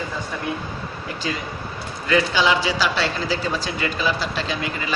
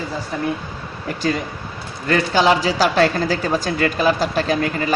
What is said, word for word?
just আমি একটি red colour যে তারটা এখানে দেখতে পাচ্ছেন, রেড কালার তারটাকে আমি এখানে